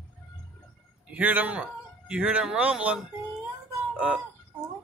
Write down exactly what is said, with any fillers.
You hear them? You hear them rumbling? Uh,